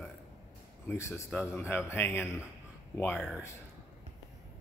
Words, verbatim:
At least this doesn't have hanging wires.